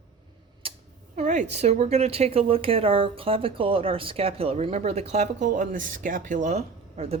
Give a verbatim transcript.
All right, so we're going to take a look at our clavicle and our scapula. Remember, the clavicle and the scapula are the